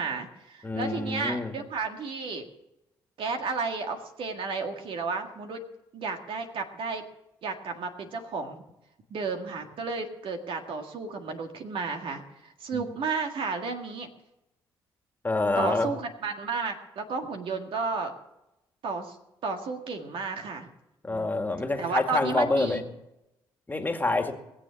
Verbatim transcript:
แล้วทีเนี้ยด้วยความที่แก๊สอะไรออกซิเจนอะไรโอเคแล้ววะมนุษย์อยากได้กลับได้อยากกลับมาเป็นเจ้าของเดิมค่ะก็เลยเกิดการต่อสู้กับมนุษย์ขึ้นมาค่ะสนุกมากค่ะเรื่องนี้เอ่ต่อสู้อกันมันมาก แล้วก็หุ่นยนต์ก็ต่อต่อสู้เก่งมากค่ะ เอ่อมันจะคแต่ว่าล้ายตอนทังนี้บอมันเบอมีร์ไหมไม่ไม่คล้ายใช่